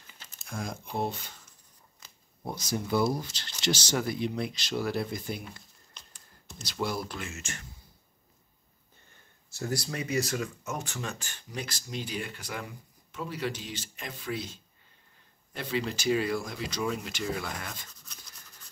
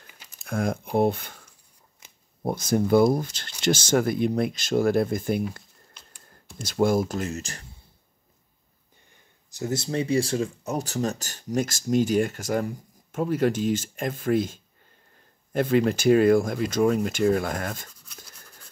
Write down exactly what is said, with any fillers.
uh, of what's involved, just so that you make sure that everything is well glued. So this may be a sort of ultimate mixed media, because I'm probably going to use every every material, every drawing material I have.